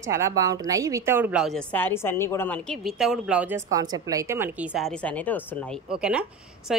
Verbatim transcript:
చాలా బాగుంటున్నాయి without blouses saris అన్నీ కూడా మనకి వితౌట్ బ్లౌజెస్ కాన్సెప్ట్లో అయితే మనకి ఈ శారీస్ అనేది వస్తున్నాయి. ఓకేనా. సో